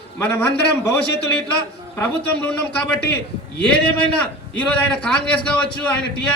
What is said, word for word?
మనమందరం భవిష్యత్తులో ఇట్లా ప్రభుత్వంలో ఉన్నాం కాబట్టి ఏదేమైనా ఈరోజు ఆయన కాంగ్రెస్ కావచ్చు, ఆయన టీఆర్